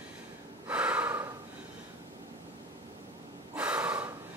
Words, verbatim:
(no speech)